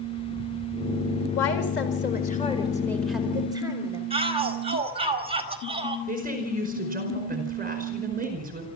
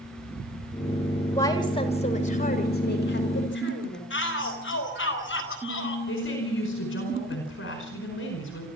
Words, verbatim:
Why are some so much harder to make have a good time then? Ow! Ow! Ow! Ow! They say we used to jump up and thrash even ladies with